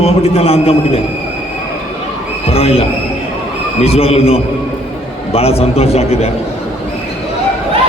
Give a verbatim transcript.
ಹೋಗ್ಬಿಟ್ಟಿದ್ದಲ್ಲ ಅಂದ್ಕೊಂಡ್ಬಿಟ್ಟಿದೆ. ಪರವಾಗಿಲ್ಲ, ನಿಜವಾಗ್ಲೂ ಭಾಳ ಸಂತೋಷ ಆಗಿದೆ.